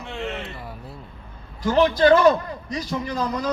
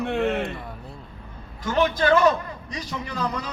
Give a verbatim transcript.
두 번째로 이 종려나무는